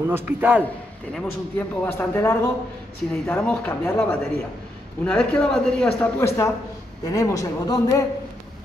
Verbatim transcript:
Un hospital tenemos un tiempo bastante largo si necesitáramos cambiar la batería. Una vez que la batería está puesta, tenemos el botón de